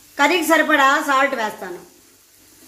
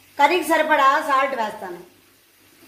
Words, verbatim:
కర్రీకి సరిపడా సాల్ట్ వేస్తాను.